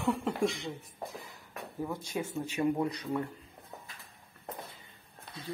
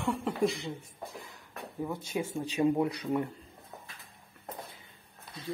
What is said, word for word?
Жесть. И вот честно, чем больше мы